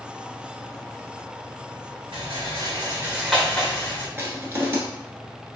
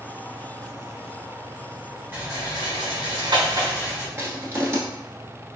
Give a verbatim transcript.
(no speech)